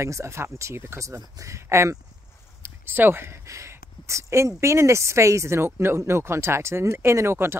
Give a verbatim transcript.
things that have happened to you because of them. Um, so in being in this phase of the no, no, no contact, and in the no contact